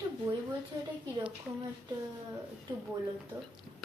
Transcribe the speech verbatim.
একটা বই বলছো, এটা কিরকম একটা একটু বলো তো।